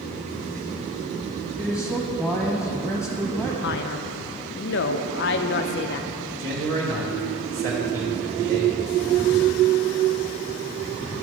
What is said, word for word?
It is so quiet, friends good night. I am. No, I do not say that. January ninth, seventeen fifty-eight.